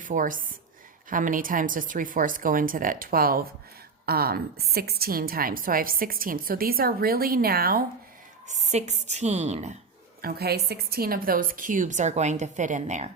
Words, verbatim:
fourths. How many times does three fourths go into that twelve? Um, sixteen times. So I have sixteen. So these are really now sixteen. Okay, sixteen of those cubes are going to fit in there.